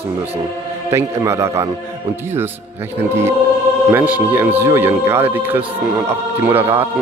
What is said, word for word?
müssen. Denkt immer daran. Und dieses rechnen die Menschen hier in Syrien, gerade die Christen und auch die Moderaten,